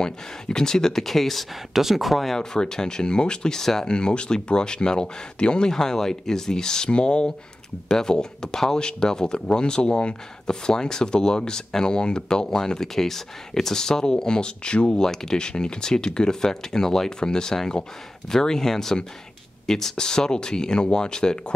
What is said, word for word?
point, you can see that the case doesn't cry out for attention. Mostly satin, mostly brushed metal. The only highlight is the small bevel, the polished bevel that runs along the flanks of the lugs and along the belt line of the case. It's a subtle, almost jewel-like addition, and you can see it to good effect in the light from this angle. Very handsome. It's subtlety in a watch that